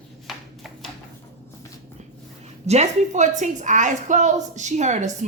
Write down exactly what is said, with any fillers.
Just before Tink's eyes closed, she heard a smile.